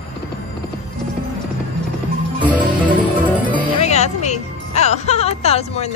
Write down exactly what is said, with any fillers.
Here we go, that's me. Oh, I thought it was more than that.